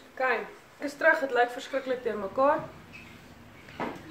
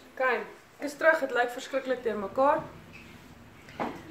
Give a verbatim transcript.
Kyk, dis terug, dit lyk verskriklik teen mekaar.